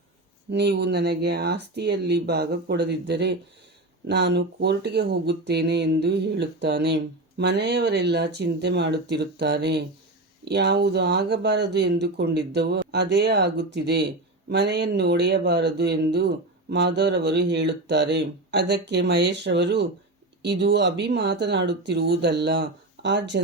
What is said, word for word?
ನೀವು ನನಗೆ ಆಸ್ತಿಯಲ್ಲಿ ಭಾಗ ಕೊಡದಿದ್ದರೆ ನಾನು ಕೋರ್ಟ್ಗೆ ಹೋಗುತ್ತೇನೆ ಎಂದು ಹೇಳುತ್ತಾನೆ. ಮನೆಯವರೆಲ್ಲ ಚಿಂತೆ ಮಾಡುತ್ತಿರುತ್ತಾರೆ. ಯಾವುದು ಆಗಬಾರದು ಎಂದುಕೊಂಡಿದ್ದವೋ ಅದೇ ಆಗುತ್ತಿದೆ. ಮನೆಯನ್ನು ಒಡೆಯಬಾರದು ಎಂದು ಮಾಧವರವರು ಹೇಳುತ್ತಾರೆ. ಅದಕ್ಕೆ ಮಹೇಶ್ ರವರು, ಇದು ಅಭಿ ಮಾತನಾಡುತ್ತಿರುವುದಲ್ಲ, ಆ ಜನ